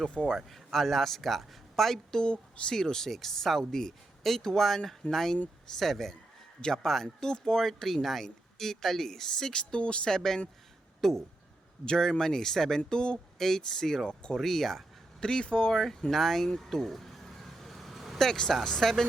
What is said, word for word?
four, Alaska. Five two zero six, Saudi. Eight one nine seven, Japan. Two four three nine, Italy. Six two seven two, Germany. Seven two eight zero, Korea. Three four nine two, Texas. Seven